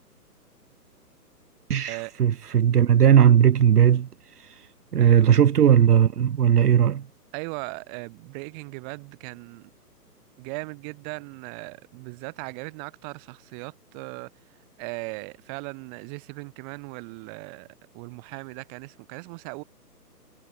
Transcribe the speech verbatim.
آه، في, في الجمدان عن بريكنج باد. انت شفته ولا ولا ايه رأيك؟ ايوه، بريكنج باد كان جامد جدا. آه، بالذات عجبتني اكتر شخصيات، آه، آه، فعلا جيسي بينكمان وال آه، والمحامي ده كان اسمه كان اسمه ساول.